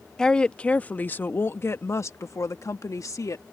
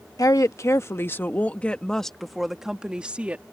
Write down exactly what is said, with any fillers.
Carry it carefully so it won't get mussed before the company see it.